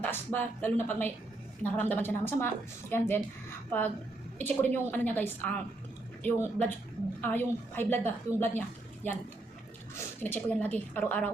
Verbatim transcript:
taas ba, lalo na pag may nakaramdaman siya na masama. Yan, then pag i-check ko din yung ano niya guys, uh, yung blood, uh, yung high blood ba, yung blood niya. Yan, ina-check ko yan lagi, araw-araw.